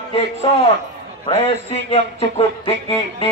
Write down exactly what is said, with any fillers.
Jackson, pressing yang cukup tinggi di